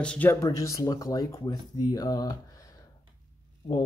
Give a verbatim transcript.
jet bridges look like with the uh, well,